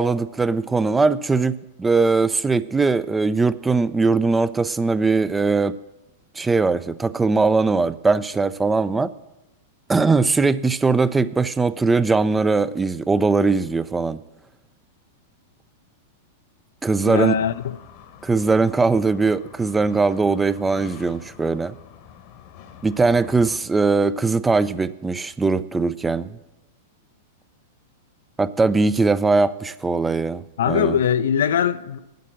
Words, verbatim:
Bağladıkları bir konu var. Çocuk e, sürekli e, yurtun yurdun ortasında bir e, şey var, işte takılma alanı var. Benchler falan var. Sürekli işte orada tek başına oturuyor, camları iz, odaları izliyor falan. Kızların He. kızların kaldığı bir kızların kaldığı odayı falan izliyormuş böyle. Bir tane kız e, kızı takip etmiş durup dururken. Hatta bir iki defa yapmış bu olayı. Abi Aynen. e, illegal